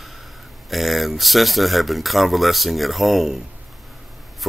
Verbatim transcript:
And since then have been convalescing at home